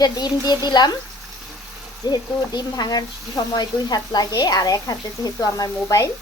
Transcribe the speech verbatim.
ডিম দিয়ে দিলাম যেহেতু ডিম ভাঙার সময় দুই হাত লাগে আর এক হাতে যেহেতু আমার মোবাইল